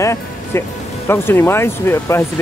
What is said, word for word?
É, próximos animais para receber